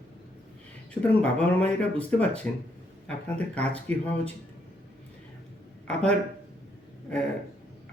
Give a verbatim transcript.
সুতরাং বাবা মায়েরা বুঝতে পারছেন আপনাদের কাজ কী হওয়া উচিত। আবার